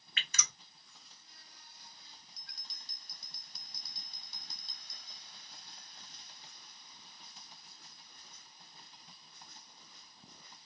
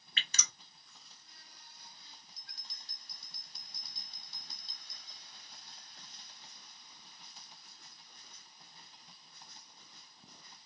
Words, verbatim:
(no speech)